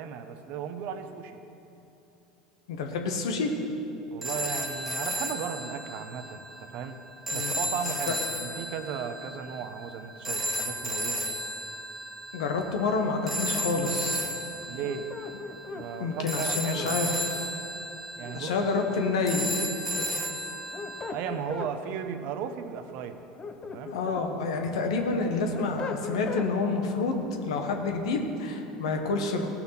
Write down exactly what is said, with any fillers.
انا بس هم بيقولوا عليه سوشي. انت بتحب السوشي؟ والله يعني انا بحب اجرب الاكل عامه، انت فاهم؟ بس هو طعمه حلو، في كذا كذا نوع اهو زي ما انت شايف، حاجات مليانه. جربته مره ما عجبنيش خالص. ليه؟ يمكن عشان مش عارف يعني، عشان جربت الني. ايوه ما هو في بيبقى رو في بيبقى فرايد. اه يعني تقريبا اللي اسمع سمعت ان هو المفروض لو حد جديد ما ياكلش